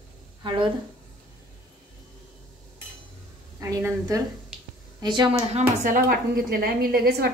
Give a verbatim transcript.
हळद आणि नंतर ह्याच्यामध्ये हा मसाला वाटून घेतलेला आहे मी लगेच